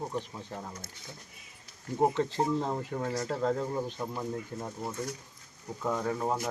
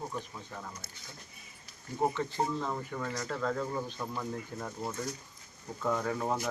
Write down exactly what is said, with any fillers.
ఒక శ్మశాన వాటిక. ఇంకొక చిన్న అంశం ఏంటంటే రజకులకు సంబంధించినటువంటిది ఒక రెండు వందల